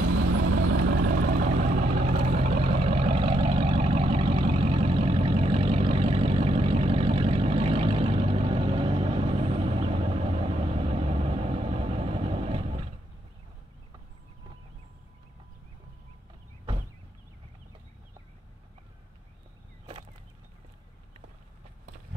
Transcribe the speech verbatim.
(no speech)